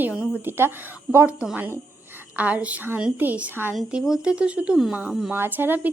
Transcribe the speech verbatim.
এই অনুভূতিটা বর্তমানে। আর শান্তি শান্তি বলতে তো শুধু মা মা ছাড়া